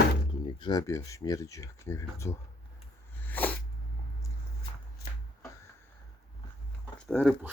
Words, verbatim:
Tu nie grzebie, śmierdzi, jak nie wiem co. Cztery po